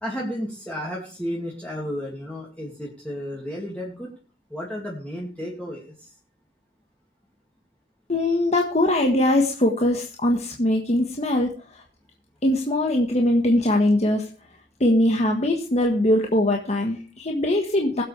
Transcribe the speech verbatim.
I have been, I have seen it everywhere. You know, is it uh, really that good? What are the main takeaways? Mm, the core idea is focused on s- making smell in small incrementing challenges, tiny habits that build over time. He breaks it down